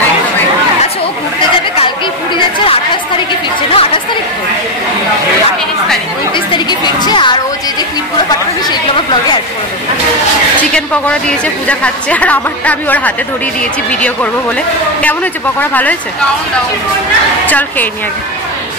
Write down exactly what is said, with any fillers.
আচ্ছা ও ঘুরতে যাবে কালকেই পুরী যাচ্ছে আঠাশ তারিখে ফিরছে না আঠাশ তারিখ তো আঠাশ তারিখ উনত্রিশ তারিখে ফিরছে আর ও যে যে ক্লিপগুলো পাঠাবে সেইগুলো আমার ব্লগে অ্যাড করে দেবো। চিকেন পকোড়া দিয়েছে পূজা খাচ্ছে আর আমারটা আমি ওর হাতে ধরিয়ে দিয়েছি ভিডিও করবো বলে। কেমন হয়েছে পকোড়া ভালো হয়েছে? চল খেয়ে নি আগে।